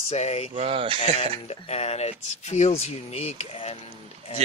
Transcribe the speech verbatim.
say, right. and and it feels unique and. and